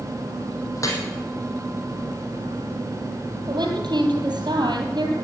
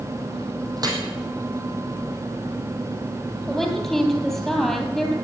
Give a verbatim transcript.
But when he came to the sky, there